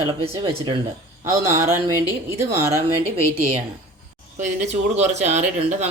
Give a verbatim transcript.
തിളപ്പിച്ച് വെച്ചിട്ടുണ്ട്. അതൊന്ന് ആറാൻ വേണ്ടി ഇത് മാറാൻ വേണ്ടി വെയിറ്റ് ചെയ്യാണ്. അപ്പോൾ ഇതിൻ്റെ ചൂട് കുറച്ച് ആറിയിട്ടുണ്ട്.